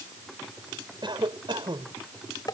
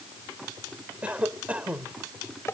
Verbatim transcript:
(no speech)